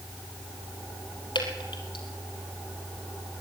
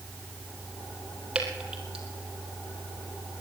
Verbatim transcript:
(no speech)